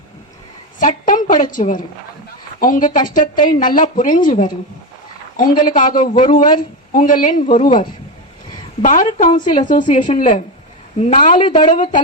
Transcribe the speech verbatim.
சட்டம் படைச்சவர், உங்க கஷ்டத்தை நல்லா புரிஞ்சவர், உங்களுக்காக ஒருவர் உங்களின் ஒருவர். பார் கவுன்சில் அசோசியேஷன்ல நாலு தடவை